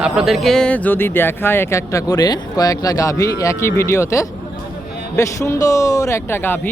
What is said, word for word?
আপনাদেরকে যদি দেখায় এক একটা করে কয়েকটা গাভী একই ভিডিওতে, বেশ সুন্দর একটা গাভী